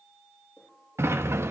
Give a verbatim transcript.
(no speech)